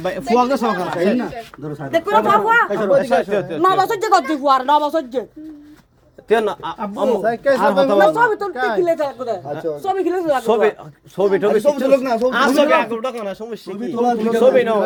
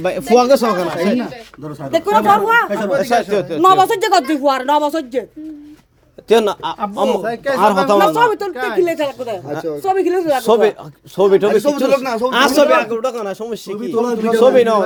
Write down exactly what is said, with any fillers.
ফুয়াকে সহকার না ধরো সাইড দেখো না ফুয়া না বসজ্জে কত ফুয়ার না বসজ্জে তেন আম্মু আর হতো না সব তো কিলে থাকো দে সব কিলে থাকো সব সব এটা কিছু না সব আগে ওটা না সমস্যা কি সব না